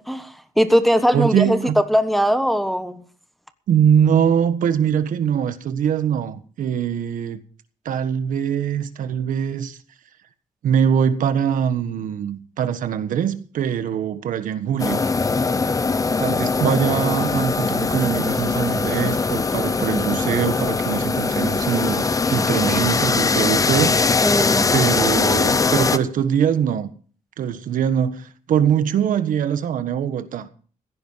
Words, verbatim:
¿Y tú tienes algún Oye, viajecito planeado o... no, pues mira que no, estos días no. Eh, tal vez, tal vez me voy para, mm, para San Andrés, pero por allá en julio. Tal vez vaya a encontrarme con amigos en San Andrés por, para, por el buceo, para que nos encontremos y entrenemos en el día de buceo, pero, pero por estos días no, por estos días no. Por mucho allí a la sabana de Bogotá.